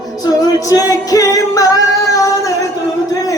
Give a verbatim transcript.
솔직히 말해도 돼.